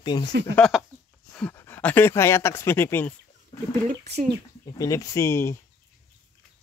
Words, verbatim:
Philippines. Ano yung kaya tax Philippines? Epilepsy. Epilepsy.